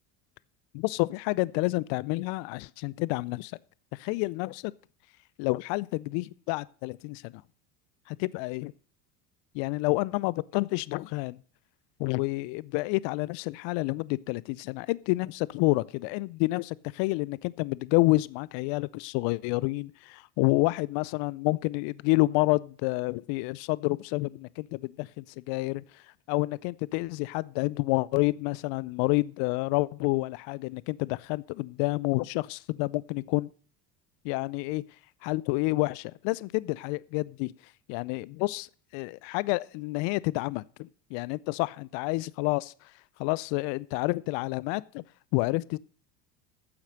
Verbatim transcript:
بص، هو في حاجة أنت لازم تعملها عشان تدعم نفسك. تخيل نفسك لو حالتك دي بعد ثلاثين سنة هتبقى إيه؟ يعني لو أنا ما بطلتش دخان وبقيت على نفس الحالة لمدة ثلاثين سنة، ادي نفسك صورة كده، ادي نفسك، تخيل انك انت متجوز معاك عيالك الصغيرين، وواحد مثلا ممكن تجيله مرض آه، في صدره بسبب انك انت بتدخن سجاير، او انك انت تأذي حد عنده مريض، مثلا مريض آه، ربو ولا حاجة، انك انت دخنت قدامه، والشخص ده ممكن يكون يعني ايه، حالته ايه، وحشه. لازم تدي الحاجات دي. يعني بص، آه، حاجه ان هي تدعمك. يعني انت صح، انت عايز خلاص، خلاص، آه، انت عرفت العلامات وعرفت